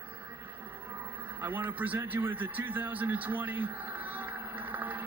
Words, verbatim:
I want to present you with the two thousand twenty